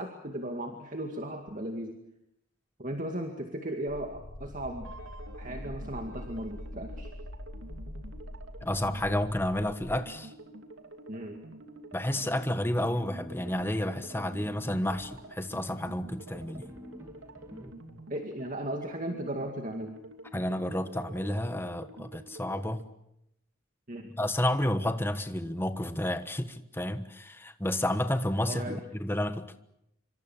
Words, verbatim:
بتبقى معمول حلو بصراحة بتبقى لذيذة. طب انت مثلا تفتكر ايه اصعب حاجة مثلا عملتها في المطبخ كأكل؟ اصعب حاجه ممكن اعملها في الاكل، امم بحس اكله غريبه قوي، بحب يعني عاديه، بحسها عاديه، مثلا المحشي بحس اصعب حاجه ممكن تتعمل يعني. ايه يعني، لا انا قصدي حاجة انت جربت تعملها. حاجه انا جربت اعملها آه، وكانت صعبه. امم اصل انا عمري ما بحط نفسي في الموقف ده يعني فاهم. بس عامه في المصيف اه. الاخير ده اللي انا كنت